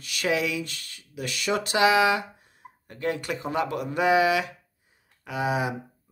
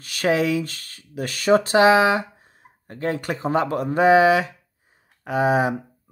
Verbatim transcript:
change the shutter. Again, click on that button there. Um,